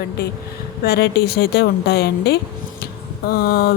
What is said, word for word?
Varieties అయితే ఉంటాయండి.